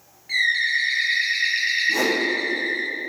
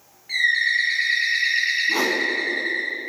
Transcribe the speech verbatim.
(no speech)